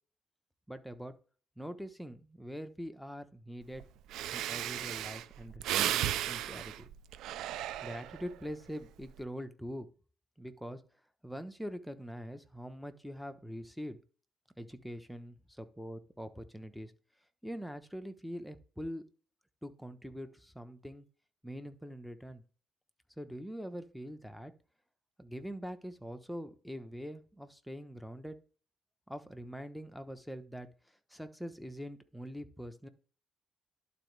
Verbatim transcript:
but about noticing where we are needed in everyday life and responding with sincerity. Gratitude plays a big role too, because once you recognize how much you have received education, support, opportunities you naturally feel a pull to contribute something meaningful in return. So, do you ever feel that giving back is also a way of staying grounded, of reminding ourselves that success isn't only personal?